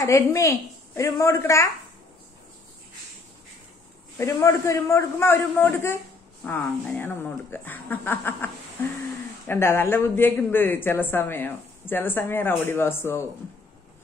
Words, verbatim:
രശ്മി ഒരു ഉമ്മ കൊടുക്കടാ, ഒരു ഉമ്മ കൊടുക്ക്, ഒരു ഉമ്മ കൊടുക്കുമ്പോ ഒരു ഉമ്മ കൊടുക്ക്. ആ അങ്ങനെയാണ് ഉമ്മ കൊടുക്ക. കണ്ട നല്ല ബുദ്ധിയൊക്കെ ഉണ്ട്. ചില സമയം ചില സമയം റൗഡി ബാസുമാവും.